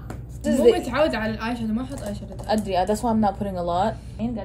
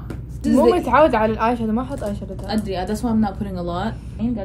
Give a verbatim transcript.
مو متعود على الاي شادو ما احط اي شادو ادري that's why I'm not putting a lot